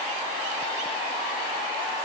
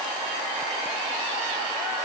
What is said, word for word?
(no speech)